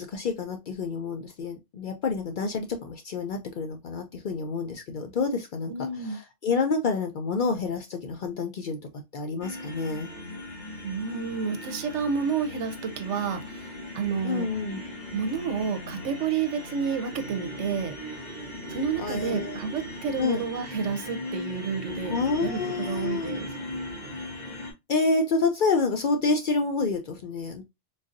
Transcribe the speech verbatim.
難しいかなっていうふうに思うんですね。で、やっぱりなんか断捨離とかも必要になってくるのかなっていうふうに思うんですけど、どうですか？なうんか、ん。家の中でなんか物を減らす時の判断基準とかってありますかね？うーん、私が物を減らすときは、あの、うんうん。物をカテゴリー別に分けてみて、その中で被えってるものは減らすっていうルールであやることが多いです。あ。ええと、例えばなんか想定してるもので言うとすね